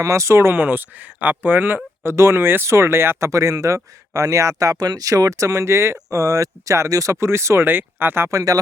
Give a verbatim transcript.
प्रमाण सोडू म्हणूस आपण दोन वेळेस सोडलं आहे आतापर्यंत आणि आता आपण शेवटचं म्हणजे चार दिवसापूर्वीच सोडलं आहे. आता आपण त्याला